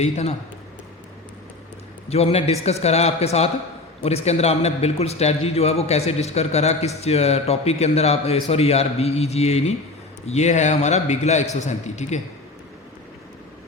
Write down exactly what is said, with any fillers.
यही था ना जो हमने डिस्कस करा आपके साथ, और इसके अंदर आपने बिल्कुल स्ट्रेटजी जो है वो कैसे डिस्कस करा, किस टॉपिक के अंदर आप, सॉरी यार बी ई जी ए नहीं, ये है हमारा बिगला एक सौ सैंतीस, ठीक है।